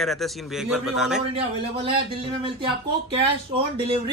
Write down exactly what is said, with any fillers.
रहता है सीन भी एक बार बता दें। अवेलेबल है, दिल्ली में मिलती है आपको कैश ऑन डिलीवरी।